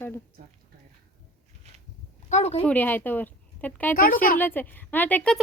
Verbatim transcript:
काढू काढू थोडी आहे तवर त्यात काय शिरलंच आहे ते कच